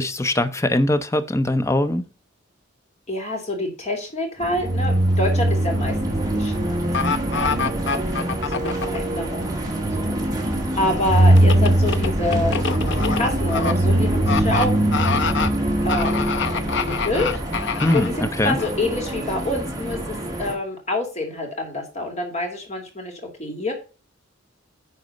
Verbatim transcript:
sich so stark verändert hat in deinen Augen? Ja, so die Technik halt, ne? Deutschland ist ja meistens nicht nicht offen für so 'ne Veränderung. Aber jetzt halt so diese Kassen oder so, die sind ja auch, ähm, entwickelt und die Hm, sind zwar okay. so ähnlich wie bei uns, nur ist das, ähm, Aussehen halt anders da und dann weiß ich manchmal nicht: „Okay, hier